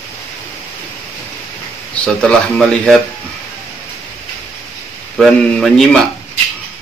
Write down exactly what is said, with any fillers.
Setelah melihat dan menyimak